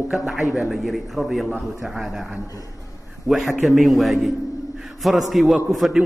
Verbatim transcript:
كدعي بلا يري رضي الله تعالى عنه وحكمين واجي فرسكي وكفر